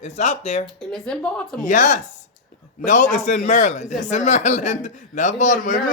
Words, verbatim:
It's out there. And it's in Baltimore. Yes. But no, it's, it's in Maryland. It's in Maryland. It's in Maryland. Not Baltimore.